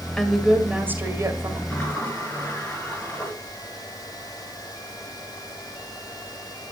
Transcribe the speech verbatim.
and the good master yet from